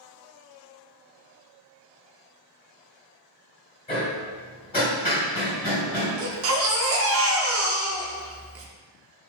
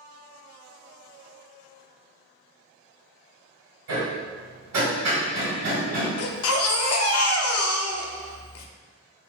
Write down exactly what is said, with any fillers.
(no speech)